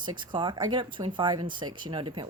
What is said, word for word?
six o'clock. I get up between five and six, you know, depend